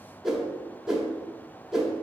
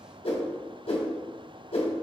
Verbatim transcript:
(no speech)